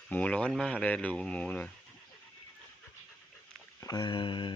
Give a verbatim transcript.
หมูร้อนมากเลยดูหมูหน่อย